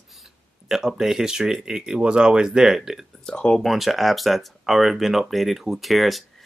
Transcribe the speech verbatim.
update history, it, it was always there. There's a whole bunch of apps that already been updated. Who cares?